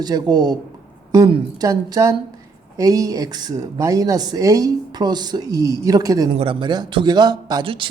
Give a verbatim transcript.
제곱은 짠짠 에이엑스 마이너스 A 플러스 이 이렇게 되는 거란 말이야. 두 개가 마주치